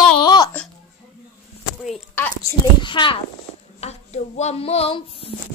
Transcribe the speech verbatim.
But we actually have, after one month,